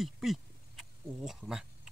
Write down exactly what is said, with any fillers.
ปีโอ้มา